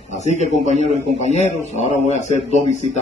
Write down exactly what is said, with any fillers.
Así que, compañeros y compañeros, ahora voy a hacer dos visitas